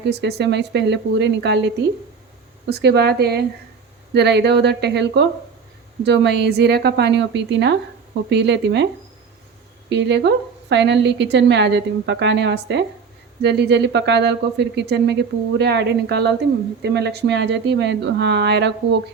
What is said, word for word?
कि उसके सेमैच पहले पूरे निकाल लेती। उसके बाद ये ज़रा इधर उधर टहल को जो मैं ज़ीरा का पानी वो पीती ना वो पी लेती मैं। पी ले को फाइनली किचन में आ जाती मैं पकाने वास्ते। जल्दी जल्दी पका डाल को फिर किचन में के पूरे आड़े निकाल डालती। इतने में लक्ष्मी आ जाती। मैं हाँ आयरा को वो